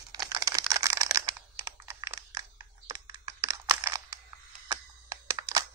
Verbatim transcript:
(no speech)